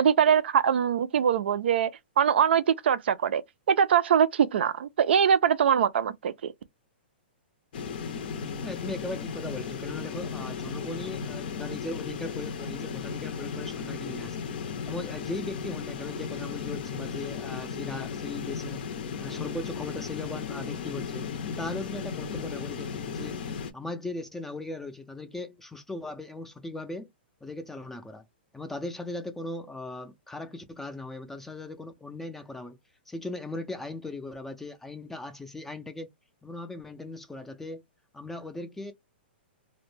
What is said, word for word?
অধিকারের কি বলবো যে অনৈতিক চর্চা করে, এটা তো আসলে ঠিক না। তো এই ব্যাপারে তোমার মতামতটা কি? তুমি একেবারে ঠিক কথা বলছো, কেননা দেখো জনগণই তার নিজের অধিকার প্রয়োগ করে, নিজের ভোটাধিকার প্রয়োগ করে সরকারকে নিয়ে আসে। এবং যেই ব্যক্তি হন না কেন, যে প্রধানমন্ত্রী হচ্ছে বা যে সেই দেশের সর্বোচ্চ ক্ষমতাশীলবান ব্যক্তি হচ্ছে, তার উপরে একটা কর্তব্য নাগরিকের যে আমার যে দেশের নাগরিকরা রয়েছে তাদেরকে সুষ্ঠুভাবে এবং সঠিকভাবে ওদেরকে চালনা করা, এবং তাদের সাথে যাতে কোনো আহ খারাপ কিছু কাজ না হয় এবং তাদের সাথে যাতে কোনো অন্যায় না করা হয়, সেই জন্য এমন একটি আইন তৈরি করা, বা যে আইনটা আছে সেই আইনটাকে এমন ভাবে মেনটেনেন্স করা যাতে আমরা ওদেরকে